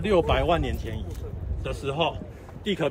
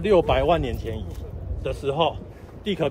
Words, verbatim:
六百万年前的时候，地壳